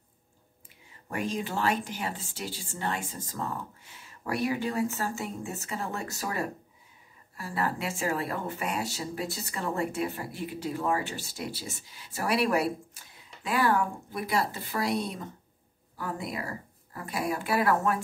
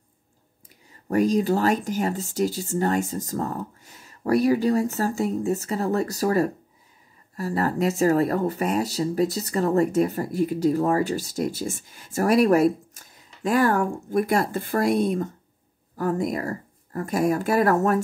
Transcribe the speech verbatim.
where you'd like to have the stitches nice and small, where you're doing something that's going to look sort of, uh, not necessarily old-fashioned, but just going to look different, you can do larger stitches. So anyway, now we've got the frame on there. Okay, I've got it on one